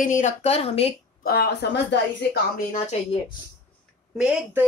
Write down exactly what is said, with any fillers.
नहीं रखकर हमें समझदारी से काम लेना चाहिए। Make the